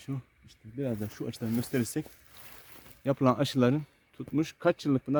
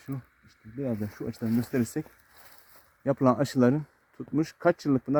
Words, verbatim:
Şu işte biraz da şu açıdan gösterirsek yapılan aşıların tutmuş. Kaç yıllık bunlar?